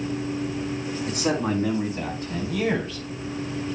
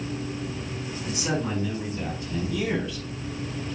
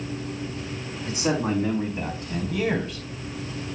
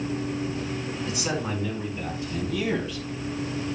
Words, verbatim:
It set my memory back ten years.